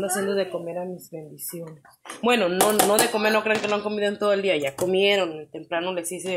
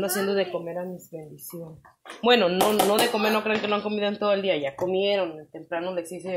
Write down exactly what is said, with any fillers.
haciendo de comer a mis bendiciones. Bueno, no, no de comer, no crean que no han comido en todo el día, ya comieron, temprano les hice